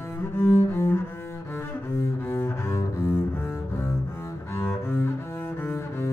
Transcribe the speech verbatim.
(no speech)